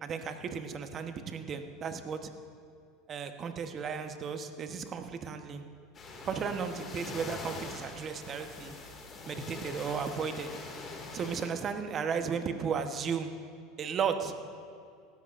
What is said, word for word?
and then can create a misunderstanding between them. That's what uh, context reliance does. There's this conflict handling. Cultural norms dictate whether conflict is addressed directly, meditated, or avoided. So misunderstanding arises when people assume a lot